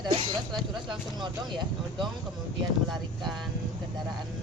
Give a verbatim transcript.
Curas, curas langsung nodong ya, nodong kemudian melarikan kendaraan